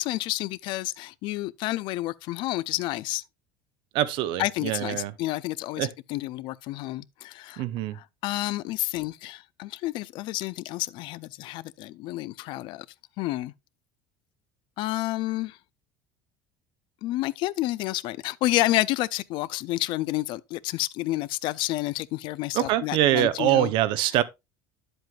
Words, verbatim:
so interesting because you found a way to work from home, which is nice. I Absolutely. think it's Yeah, yeah, nice. yeah. You know, I think it's always a good thing to be able to work from home. Mhm. Um, let me think. I'm trying to think if there's anything else that I have that's a habit that I really am proud of. Hmm. Um, mm, I can't think of anything else right now. Well, yeah, I mean, I do like to take walks to make sure I'm getting the get some getting enough steps in and taking care of myself Okay. in that Yeah, yeah, yeah. sense, you Oh, know. yeah, the step